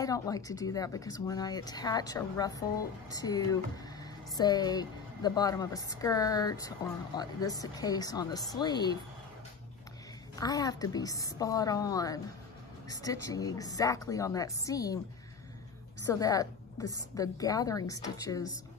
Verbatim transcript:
I don't like to do that because when I attach a ruffle to, say, the bottom of a skirt, or in this case on the sleeve, I have to be spot on stitching exactly on that seam so that the, the gathering stitches